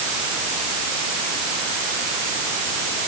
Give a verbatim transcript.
(no speech)